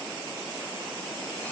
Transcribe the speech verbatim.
(no speech)